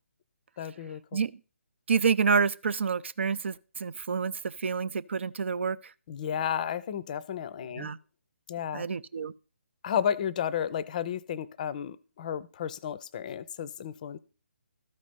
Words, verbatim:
That'd be really Do cool. you do you think an artist's personal experiences influence the feelings they put into their work? Yeah, I think definitely. Yeah, I Yeah. do too. How about your daughter? Like, how do you think, um, her personal experience has influenced